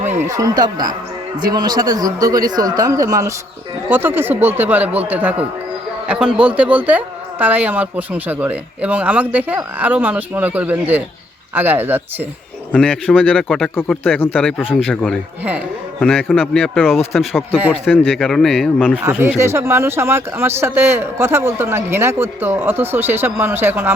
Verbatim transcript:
আমি শুনতাম না, জীবনের সাথে যুদ্ধ করে চলতাম যে মানুষ কত কিছু বলতে পারে, বলতে থাকুক। এখন বলতে বলতে তারাই আমার প্রশংসা করে এবং আমাকে দেখে আরও মানুষ মনে করবেন যে আগায় যাচ্ছে। মানে একসময় যারা কটাক্ষ করতো এখন তারাই প্রশংসা করে। হ্যাঁ, মানে এখন আপনি আপনার অবস্থান শক্ত করছেন, যে কারণে মানুষ প্রশংসা করে। যেসব মানুষ আমার আমার সাথে কথা বলতো না, ঘৃণা করতো, অথচ সেসব মানুষ এখন